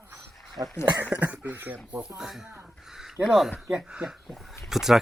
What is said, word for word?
Baktın mı? Gel oğlum gel gel. gel. Pıtrak.